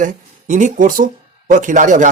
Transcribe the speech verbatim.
इन्हीं कोर्सों और खिलाड़ी अभ्यास